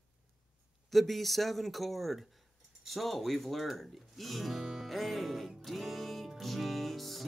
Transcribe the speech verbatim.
The B seven chord. So we've learned E, A, D, G, C,